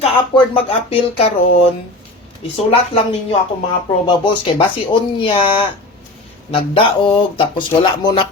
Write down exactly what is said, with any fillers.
ka-upward mag-appeal karon, isulat lang ninyo ako mga probables kay basi unya nagdaog tapos wala mo na